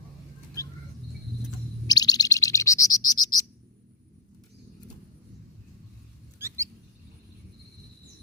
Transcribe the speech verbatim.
(no speech)